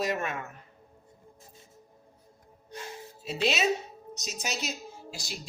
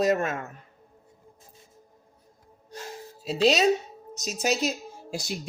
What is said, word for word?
way around. And then she take it and she